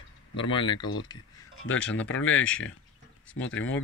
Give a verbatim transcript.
Нормальные колодки. Дальше направляющие. Смотрим.